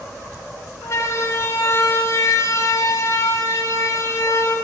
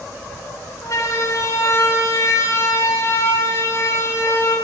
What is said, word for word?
(no speech)